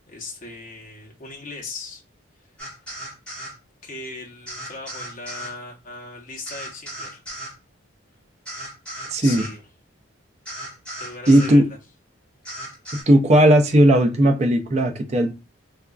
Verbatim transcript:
este, un inglés que él trabajó en la ah, lista de Schindler. Sí. Sí, tengo ganas ¿Y de tú, verla. tú cuál ha sido la última película que te has